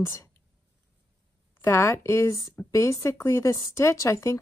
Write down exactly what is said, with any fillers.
that is basically the stitch. I think